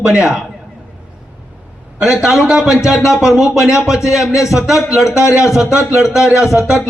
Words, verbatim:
બન્યા અને તાલુકા પંચાયતના પ્રમુખ બન્યા પછી એમને સતત લડતા રહ્યા સતત લડતા રહ્યા સતત